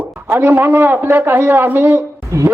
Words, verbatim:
आणि म्हणून आपल्या काही आम्ही